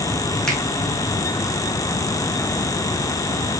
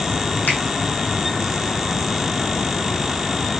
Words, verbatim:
(no speech)